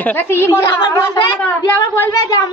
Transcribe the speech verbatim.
দেখি ই করে আবার বলবে দিয়ে আবার বলবে যে